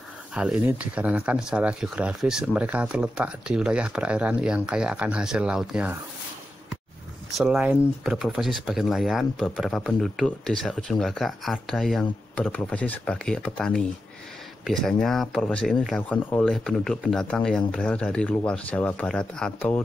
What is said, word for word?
Hal ini dikarenakan secara geografis mereka terletak di wilayah perairan yang kaya akan hasil lautnya. Selain berprofesi sebagai nelayan, beberapa penduduk desa Ujung Gagak ada yang berprofesi sebagai petani. Biasanya profesi ini dilakukan oleh penduduk pendatang yang berasal dari luar Jawa Barat atau